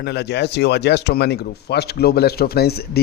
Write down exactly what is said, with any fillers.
Jai, you are Jai Astronomy Group, first global astro friends.